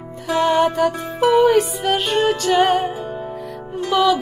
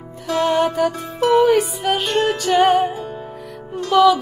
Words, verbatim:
Tata twój swe życie Bogu